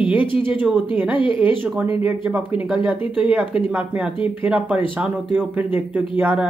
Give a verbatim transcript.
ये चीज़ें जो होती है ना, ये एज रिकॉर्डिंग डेट जब आपकी निकल जाती है तो ये आपके दिमाग में आती है, फिर आप परेशान होते हो, फिर देखते हो कि यार